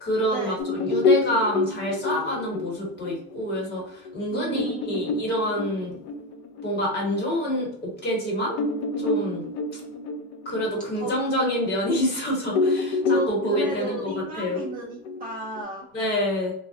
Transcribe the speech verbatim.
그런 막 네. 좀 유대감 잘 쌓아가는 모습도 있고 그래서 은근히 이런 뭔가 안 좋은 업계지만 좀 그래도 긍정적인 면이 있어서 자꾸 보게 되는 것 같아요. 있다. 네.